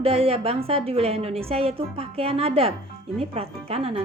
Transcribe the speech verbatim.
budaya bangsa di wilayah Indonesia yaitu pakaian adat. Ini perhatikan anak